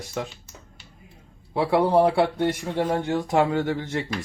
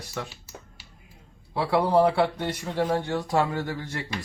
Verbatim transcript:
Arkadaşlar. Bakalım anakat değişiminden önce cihazı tamir edebilecek miyiz?